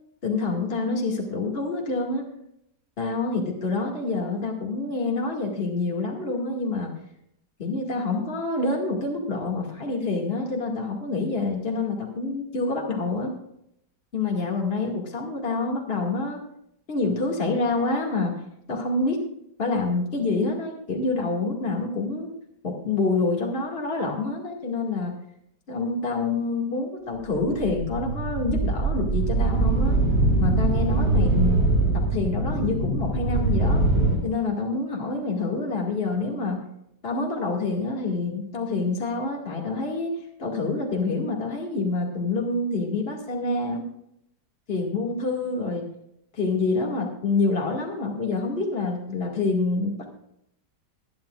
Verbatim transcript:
tinh thần của tao nó suy sụp đủ thứ hết trơn á. Tao thì từ, từ đó tới giờ tao cũng nghe nói về thiền nhiều lắm luôn á, nhưng mà kiểu như tao không có đến một cái mức độ mà phải đi thiền á, cho nên tao không có nghĩ về, cho nên là tao cũng chưa có bắt đầu á. Nhưng mà dạo gần đây cuộc sống của tao nó bắt đầu nó nó nhiều thứ xảy ra quá mà tao không biết phải làm cái gì hết á, kiểu như đầu lúc nào nó cũng một bùi lùi trong đó, nó rối loạn hết á, cho nên là tao, tao muốn tao thử thiền coi nó có giúp đỡ được gì cho tao không á. Mà tao nghe nói mày tập thiền đâu đó hình như cũng một hai năm gì đó, cho nên là tao muốn hỏi mày thử là bây giờ nếu mà tao mới bắt đầu thiền á thì tao thiền sao á, tại tao thấy tao thử là tìm hiểu mà tao thấy gì mà tùm lum thiền Vipassana, thiền buông thư, rồi thiền gì đó mà nhiều loại lắm, mà bây giờ không biết là là thiền